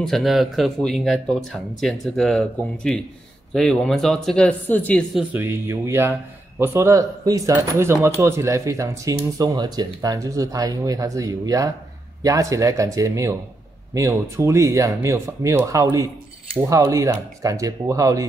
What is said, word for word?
工程的客户应该都常见这个工具，所以我们说这个设计是属于油压。我说的为什为什么做起来非常轻松和简单，就是它因为它是油压，压起来感觉没有没有出力一样，没有没有耗力，不耗力啦，感觉不耗力。